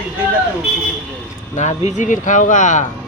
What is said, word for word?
না বিজেপির খাওগা